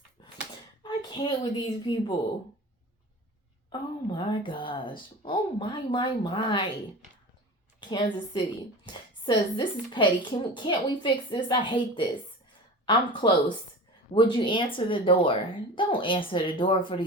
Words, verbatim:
I can't with these people. Oh my gosh. Oh my, my, my. Kansas City says, this is petty. Can, can't we fix this? I hate this. I'm close. Would you answer the door? Don't answer the door for the